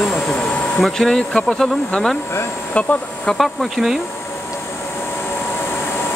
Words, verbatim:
Makineyi kapatalım hemen. He? Kapat, kapat makineyi.